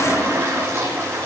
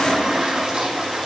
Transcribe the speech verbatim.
(no speech)